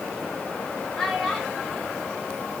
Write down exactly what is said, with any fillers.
Ayan.